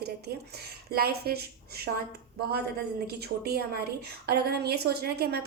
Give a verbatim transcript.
रहती है। Life is short, बहुत ज़्यादा ज़िंदगी छोटी है हमारी, और अगर हम ये सोच रहे हैं कि हमारे